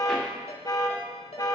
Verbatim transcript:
(no speech)